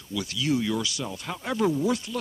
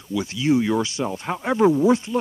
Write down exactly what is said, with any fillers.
with you yourself, however worthless